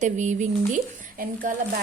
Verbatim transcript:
weaving the వెనకాల